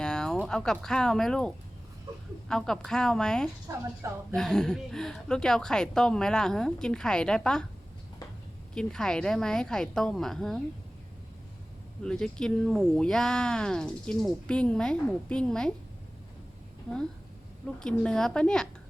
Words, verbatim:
เอาเอากับข้าวไหมลูกเอากับข้าวไหมถ้ามันตอบได้วิ่งลูกจะเอาไข่ต้มไหมล่ะฮะกินไข่ได้ปะกินไข่ได้ไหมไข่ต้มอ่ะฮะหรือจะกินหมูย่างกินหมูปิ้งไหมหมูปิ้งไหมฮะลูกกินเนื้อปะเนี่ย